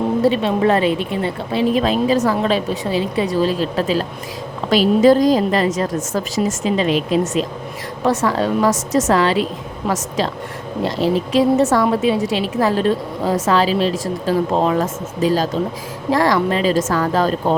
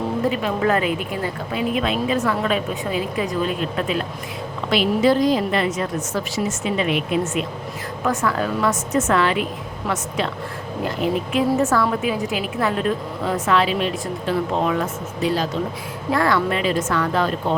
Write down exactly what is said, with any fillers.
സുന്ദരി പെമ്പിള്ളാരാണ് ഇരിക്കുന്നതൊക്കെ. അപ്പോൾ എനിക്ക് ഭയങ്കര സങ്കടമായി. പക്ഷേ എനിക്ക് ജോലി കിട്ടത്തില്ല. അപ്പോൾ ഇൻ്റർവ്യൂ എന്താണെന്ന് വെച്ചാൽ റിസപ്ഷനിസ്റ്റിൻ്റെ വേക്കൻസിയാണ്. അപ്പോൾ മസ്റ്റ് സാരി മസ്റ്റാണ്. എനിക്ക് എൻ്റെ സാമ്പത്തികം വെച്ചിട്ട് എനിക്ക് നല്ലൊരു സാരി മേടിച്ചിട്ടൊന്നും പോകാനുള്ള ഇതില്ലാത്തതുകൊണ്ട് ഞാൻ അമ്മയുടെ ഒരു സാധാ ഒരു